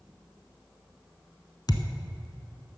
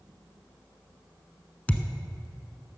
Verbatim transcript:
(no speech)